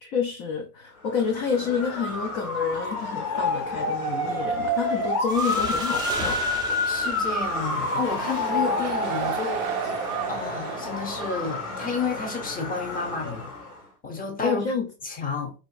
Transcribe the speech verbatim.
确实，我感觉她也是一个很有梗的人，也很放得开的女艺人嘛。她很多综艺都很好笑。是这样哦，我看他那个电影就，哦，真的是他，因为他是喜欢于妈妈的嘛，我就代哦，入感这样子。很强。